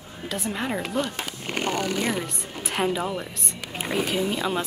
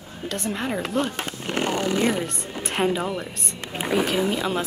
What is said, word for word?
It doesn't matter. Look, all mirrors, ten dollars. Are you kidding me? Unless